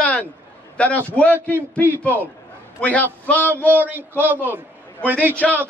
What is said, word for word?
understand that as working people, we have far more in common with each other